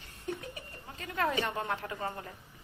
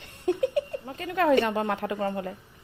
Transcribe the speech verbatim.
মই কেনেকুৱা হৈ যাওঁ বাৰু মাথাটো গৰম হ'লে